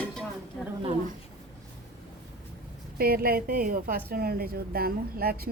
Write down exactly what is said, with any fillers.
పేర్లు అయితే ఫస్ట్ నుండి చూద్దాము. లక్ష్మి